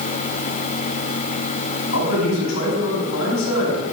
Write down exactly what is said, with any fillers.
Auch wenn diese Teufel und Feinde sein.